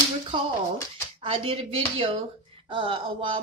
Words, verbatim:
recall, I did a video uh, a while